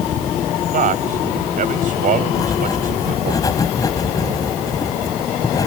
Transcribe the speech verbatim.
Tak, ja bym swallowed as much as you can.